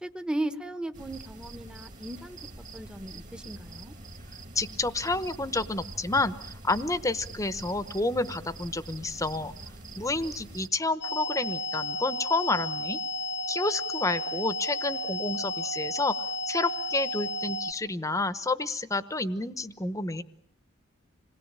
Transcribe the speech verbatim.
최근에 사용해 본 경험이나 인상 깊었던 점이 있으신가요? 직접 사용해 본 적은 없지만 안내 데스크에서 도움을 받아본 적은 있어. 무인기기 체험 프로그램이 있다는 건 처음 알았네. 키오스크 말고 최근 공공 서비스에서 새롭게 도입된 기술이나 서비스가 또 있는지 궁금해.